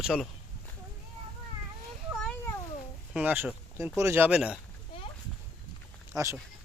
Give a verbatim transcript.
চলো হুম আসো, তুমি পরে যাবে না, আসো।